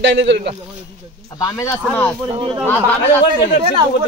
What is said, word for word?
ডাইনে ধরে না বামে যাচ্ছে মাছ বামে যাচ্ছে